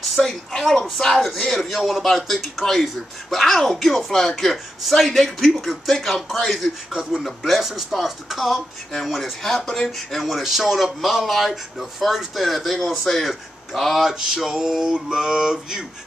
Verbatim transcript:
Satan all upside his head if you don't want nobody to think you're crazy. But I don't give a flying care. Satan, they, people can think I'm crazy because when the blessing starts to come and when it's happening and when it's showing up in my life, the first thing that they're going to say is, God sure love you.